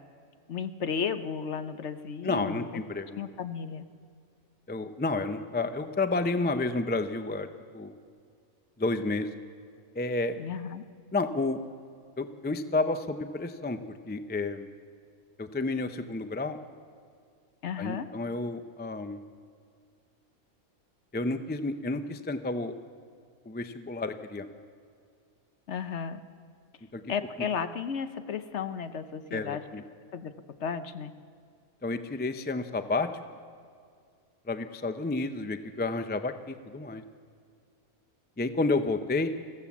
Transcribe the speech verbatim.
um emprego lá no Não, eu não Brasil tinha ou você emprego, tinha não. família? Eu não, eu nunca eu trabalhei uma vez no Brasil, eh, tipo, dois meses. Eh, Aham. não, o eu eu estava sob pressão, porque, eh, eu terminei o segundo grau, aí Aham. então eu, hã eu não quis me eu não quis tentar o o vestibular aquele ano. Aham. Então o que É, que eu porque fiz? lá tem essa pressão, né, da sociedade pra Exatamente. você fazer faculdade, né. Então eu tirei esse ano sabático pra vir para os Estados Unidos, ver o que que eu arranjava aqui e tudo mais. E aí quando eu voltei